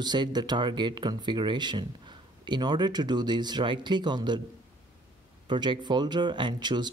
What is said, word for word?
to set the target configuration. In order to do this, right click on the project folder and choose